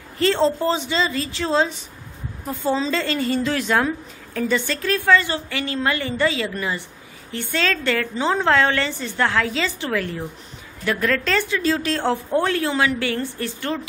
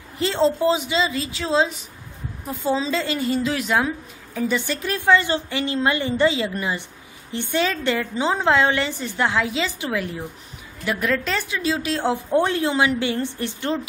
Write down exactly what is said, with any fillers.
He opposed the rituals performed in Hinduism and the sacrifice of animal in the yagnas. He said that non-violence is the highest value. The greatest duty of all human beings is to